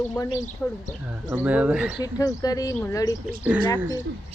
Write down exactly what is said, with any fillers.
મને થોડું અમે હવે ફિટિંગ કરી લડી રાખી